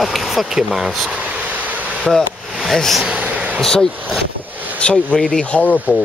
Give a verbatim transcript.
fuck your mask. But it's, it's like, it's like really horrible.